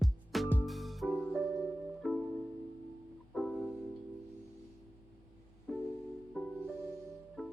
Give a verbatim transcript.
(no speech)